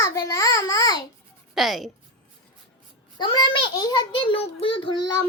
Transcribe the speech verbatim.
হবে না আমার তাই তোমরা আমি এই হাত দিয়ে নখগুলো ধরলাম